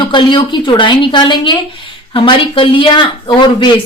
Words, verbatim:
तो कलियों की चौड़ाई निकालेंगे। हमारी कलियां और वेस्ट